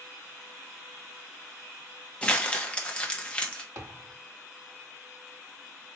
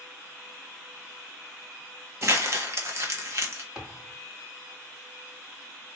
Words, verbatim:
(no speech)